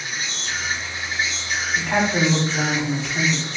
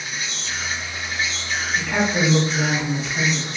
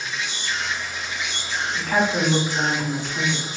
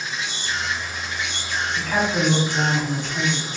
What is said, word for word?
The captain looked round in attentive